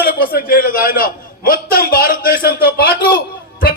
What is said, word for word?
కోసం చేయలేదు ఆయన. మొత్తం భారతదేశంతో పాటు